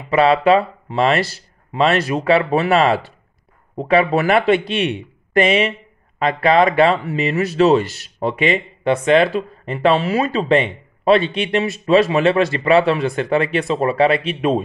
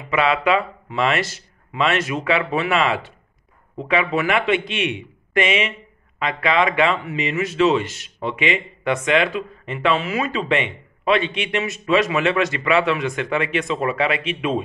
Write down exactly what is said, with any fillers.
prata mais, mais o carbonato. O carbonato aqui tem a carga menos dois, ok? Tá certo? Então, muito bem. Olha, aqui temos duas moléculas de prata. Vamos acertar aqui, é só colocar aqui duas.